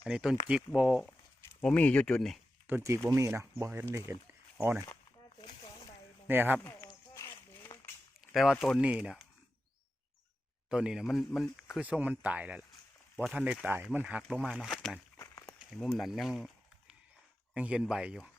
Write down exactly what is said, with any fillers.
อันนี้ต้นจิกโบโบมี่อยู่จุดนี่ต้นจิกโบมี่นะบ่เห็นได้เห็นอ๋อเนี่ยเนี่ยครับแต่ว่าต้นนี้เนี่ยต้นนี้เนี่ยมันมันคือทรงมันตายแล้วบ่ท่านได้ตายมันหักลงมาเนาะนั่นมุมนั้นยังยังเห็นใบอยู่